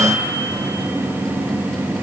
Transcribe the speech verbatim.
(no speech)